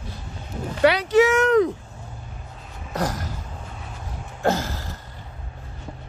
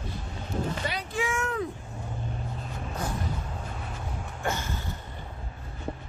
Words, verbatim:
Thank you!